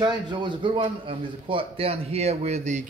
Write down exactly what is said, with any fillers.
Change is always a good one. Um, there's a quiet down here where the